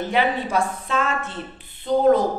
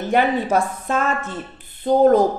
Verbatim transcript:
Negli anni passati solo